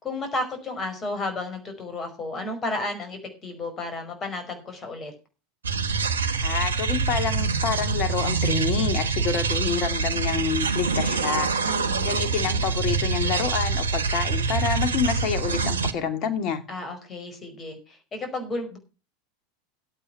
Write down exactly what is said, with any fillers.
Kung matakot yung aso habang nagtuturo ako, anong paraan ang epektibo para mapanatag ko siya ulit? Ah, gawing palang parang laro ang training at siguraduhin ramdam niyang ligtas siya. Gamitin ang paborito niyang laruan o pagkain para maging masaya ulit ang pakiramdam niya. Ah, okay, sige. Eh kapag bul